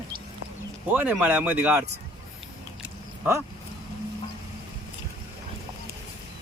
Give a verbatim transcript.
कोण आहे मळ्यामध्ये गाडच? हा